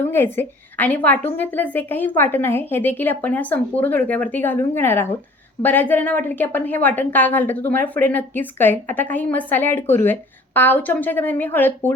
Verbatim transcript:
घ्यायचे आणि वाटून घेतलेलं जे काही वाटण आहे हे देखील आपण ह्या संपूर्ण दोडक्यावरती घालून घेणार आहोत. बऱ्याच जणांना वाटेल की आपण हे वाटण का घालतो, तर तुम्हाला पुढे नक्कीच कळेल. आता काही मसाले ॲड करूयात. पाव चमच्यामध्ये मी हळद पूड,